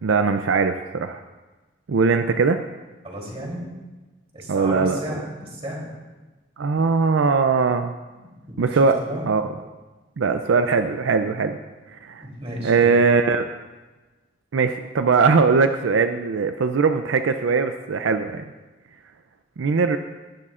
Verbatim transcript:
لا انا مش عارف الصراحة. قول انت كده. خلاص يعني. اه الساعة ولا لا لا. الساعة الساعة. اه بس هو شفت بقى. اه لا، سؤال حلو حلو حلو. ماشي دورك. آه ماشي. طب هقول لك سؤال فزورة مضحكة شوية بس حلو يعني. مين